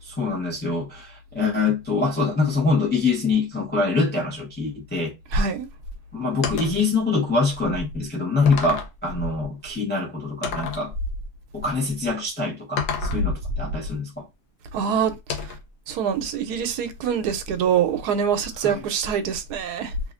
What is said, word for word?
そうなんですよ。えーっと、あ、そうだ、なんかその今度イギリスにその来られるって話を聞いて、はい。まあ僕イギリスのこと詳しくはないんですけど、何か、あの、気になることとか、なんか、お金節約したいとか、そういうのとかってあったりするんですか？ああ、そうなんです。イギリス行くんですけど、お金は節はい。約したいですね。